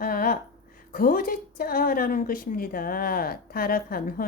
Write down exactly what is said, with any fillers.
아, 거짓자라는 것입니다. 타락한